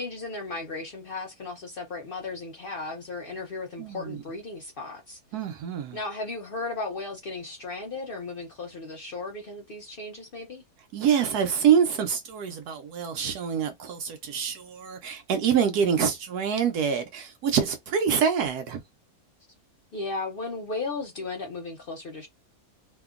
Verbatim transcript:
Changes in their migration paths can also separate mothers and calves or interfere with important mm. breeding spots. Mm-hmm. Now, have you heard about whales getting stranded or moving closer to the shore because of these changes, maybe? Yes, I've seen some stories about whales showing up closer to shore and even getting stranded, which is pretty sad. Yeah, when whales do end up moving closer to